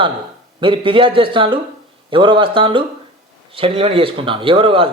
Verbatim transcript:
మీరు ఫిర్యాదు చేస్తున్నారు ఎవరో వస్తాను షెడ్యూల్ చేసుకుంటాను ఎవరో కాదు.